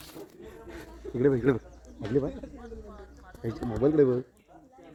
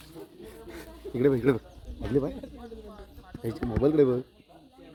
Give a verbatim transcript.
इकडे बघ इकडे बघ आपले बाय मोबाईलकडे बघ.